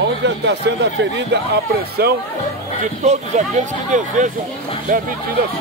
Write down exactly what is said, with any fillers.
Onde está sendo aferida a pressão de todos aqueles que desejam, né, medida